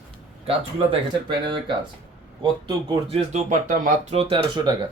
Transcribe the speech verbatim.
কাজগুলো দেখেছেন, প্যানেলের কাজ, কত গর্জিয়াস দোপাট্টা, মাত্র তেরোশো টাকা।